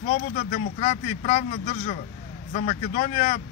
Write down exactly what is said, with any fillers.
slobodna demokratija i pravna država za Makedonija